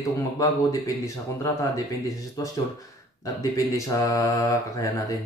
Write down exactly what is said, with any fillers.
itong magbago, depende sa kontrata, depende sa sitwasyon, at depende sa kakayahan natin.